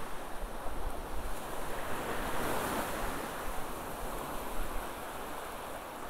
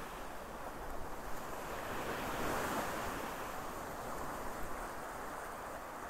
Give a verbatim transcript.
(no speech)